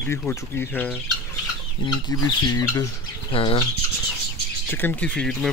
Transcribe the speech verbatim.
भी हो चुकी है, इनकी भी फीड है। चिकन की फीड में